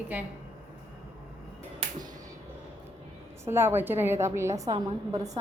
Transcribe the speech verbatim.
ठीक आहे, असं लावायचे राहिलेत आपल्याला सामान. बरं